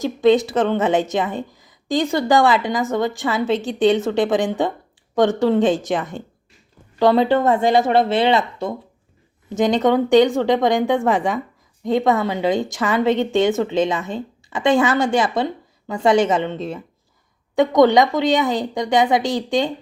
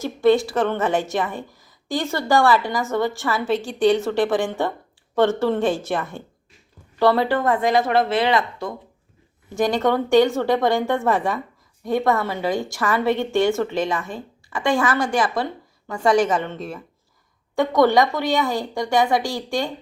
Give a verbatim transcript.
ची पेस्ट करून घालायची आहे, ती सुद्धा वाटणासोबत छानपैकी तेल सुटेपर्यंत परतून घ्यायची आहे। टोमॅटो भाजायला थोडा वेळ लागतो, जेणेकरून तेल सुटेपर्यंतच भाजा। हे पहा मंडळी, छानपैकी तेल सुटलेलं आहे। आता ह्यामध्ये आपण मसाले घालून घेऊया। तर कोल्हापुरी आहे तर त्यासाठी इथे